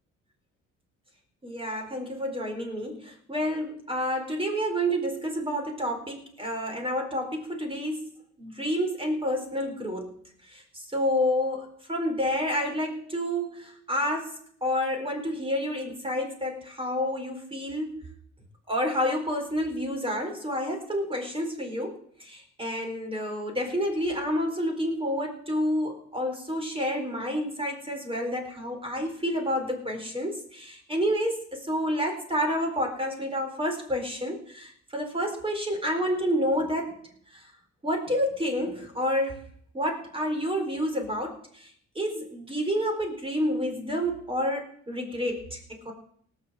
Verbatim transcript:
Yeah, thank you for joining me. Well, uh, today we are going to discuss about the topic, uh, and our topic for today is dreams and personal growth. So, from there, I would like to ask or want to hear your insights that how you feel or how your personal views are. So, I have some questions for you, and uh, definitely, I'm also looking forward to also share my insights as well that how I feel about the questions. Anyways, so let's start our podcast with our first question. For the first question, I want to know that what do you think or what are your views about is giving up a dream wisdom or regret?